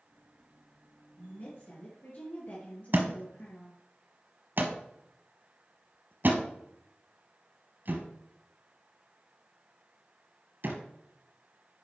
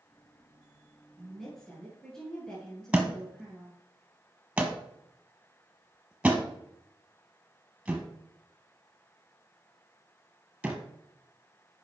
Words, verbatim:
Mid-Senate Virginia beckoned to the little colonel.